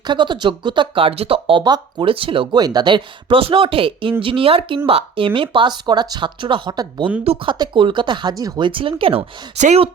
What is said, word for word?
শিক্ষাগত যোগ্যতা কার্যত অবাক করেছিল গোয়েন্দাদের। প্রশ্ন ওঠে, ইঞ্জিনিয়ার কিংবা এম এ পাস করা ছাত্ররা হঠাৎ বন্দুক হাতে কলকাতায় হাজির হয়েছিলেন কেন? সেই